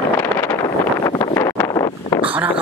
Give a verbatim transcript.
神奈川